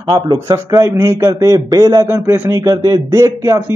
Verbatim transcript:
आप लोग सब्सक्राइब नहीं करते, बेल आइकन प्रेस नहीं करते, देख के आप